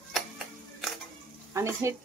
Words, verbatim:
आणि हे